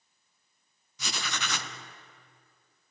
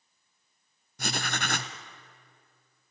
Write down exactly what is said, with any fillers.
(no speech)